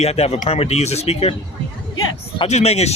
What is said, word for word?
You have to have a permit to use a speaker? Yes. I'm just making sure.